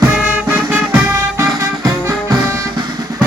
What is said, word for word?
(no speech)